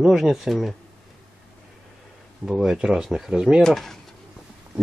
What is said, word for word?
ножницами. Бывает разных размеров.